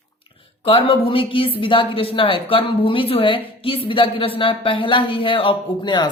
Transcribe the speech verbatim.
कर्मभूमि किस विधा की रचना है? कर्मभूमि जो है किस विधा की रचना है? पहला ही है उपन्यास।